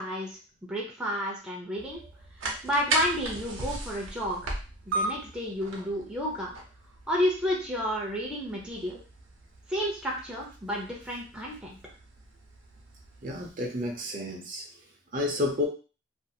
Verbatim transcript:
exercise, breakfast, and reading. But one day you go for a jog, the next day you do yoga, or you switch your reading material. Same structure but different content. Yeah, that makes sense. I suppose